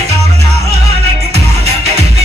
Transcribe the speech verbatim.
(no speech)